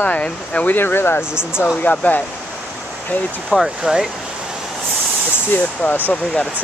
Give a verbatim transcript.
And we didn't realize this until we got back. Headed to park, right? Let's see if uh, something got a